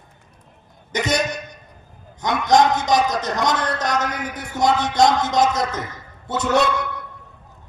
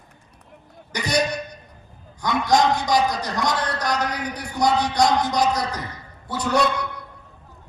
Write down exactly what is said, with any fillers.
देखिए, हम काम की बात करते हैं, हमारे नेता आदरणीय नीतीश कुमार जी काम की बात करते हैं। कुछ लोग